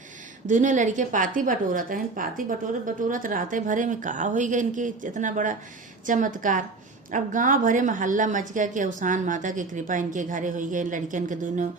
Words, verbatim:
दोनों लड़के पाती बटोरत हैं, पाती बटोरत बटोरत राते भरे में का हो गए इनके इतना बड़ा चमत्कार। अब गांव भरे में हल्ला मच गया कि अवसान माता की कृपा इनके घरे हुई गई। लड़कियन के दोनों